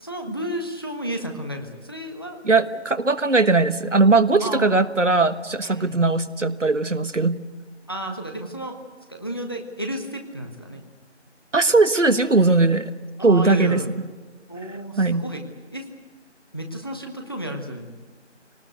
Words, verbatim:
その文章も A さん考えるんですか？それは。いや、かは考えてないです。あの、まあ、誤字とかがあったら、サクッと直しちゃったりとかしますけど。ああ、そうか。でもその運用で L ステップなんですかね。あ、そうです、そうです。よくご存知で。こうだけですね。はい。すごい。え、めっちゃその仕事興味あるんですよね。